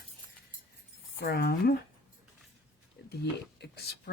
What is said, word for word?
from the Express